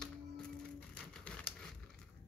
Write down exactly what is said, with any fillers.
(no speech)